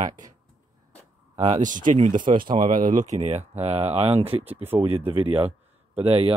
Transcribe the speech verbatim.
back. Uh, this is genuinely the first time I've had a look in here. Uh, I unclipped it before we did the video, but there you go.